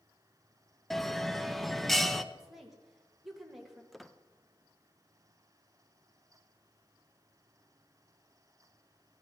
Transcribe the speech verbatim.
Slate, you can make from...